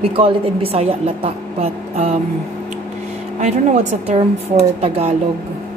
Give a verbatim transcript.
We call it in Bisaya lata, but um, I don't know what's the term for Tagalog.